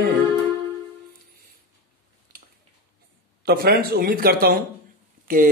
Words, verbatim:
तो फ्रेंड्स, उम्मीद करता हूं